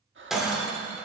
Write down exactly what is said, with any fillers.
(no speech)